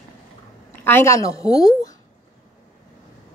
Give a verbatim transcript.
I ain't got no who?